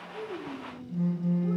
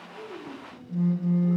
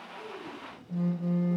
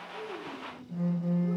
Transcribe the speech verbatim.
(no speech)